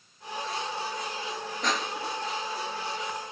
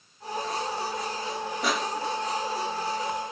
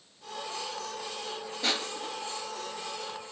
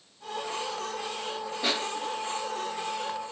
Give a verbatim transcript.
(no speech)